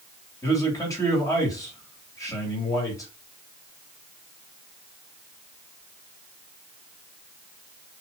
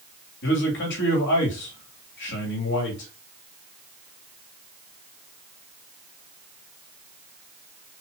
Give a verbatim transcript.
It is a country of ice, shining white.